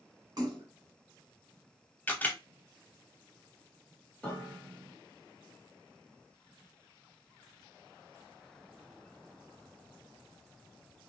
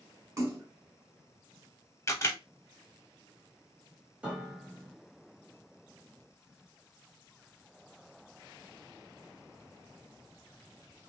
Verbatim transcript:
(no speech)